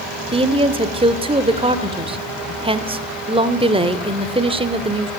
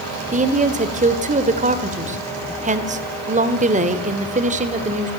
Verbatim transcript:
The Indians had killed two of the carpenters, hence long delay in the finishing of the new